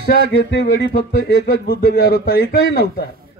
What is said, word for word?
त्या घेते वेळी फक्त एकच बुद्ध विहार होता, एकही नव्हता.